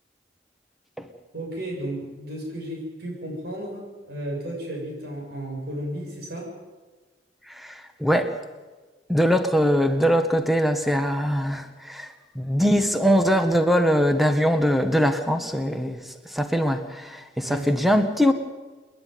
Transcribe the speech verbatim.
Ok, donc de ce que j'ai pu comprendre, euh, toi tu habites en, en Colombie, c'est ça? Ouais, de l'autre de l'autre côté, là, c'est à dix onze heures de vol euh, d'avion de, de la France et ça fait loin. Et ça fait déjà un petit